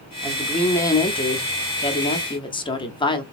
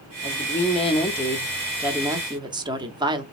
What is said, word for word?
As the Green Man entered, Abby Matthew had started violently.